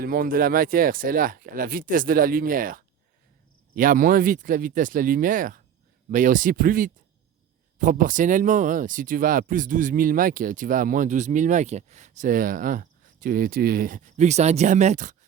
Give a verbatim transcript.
Le monde de la matière, c'est là, à la vitesse de la lumière. Il y a moins vite que la vitesse de la lumière, mais il y a aussi plus vite. Proportionnellement, hein, si tu vas à plus douze mille Mach, tu vas à moins douze mille Mach. C'est, hein, tu, tu, vu que c'est un diamètre